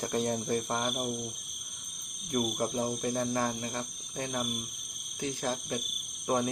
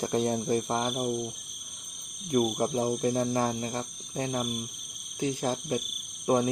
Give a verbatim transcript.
จักรยานไฟฟ้าเราอยู่กับเราไปนานๆนะครับแนะนำที่ชาร์จแบตตัวนี้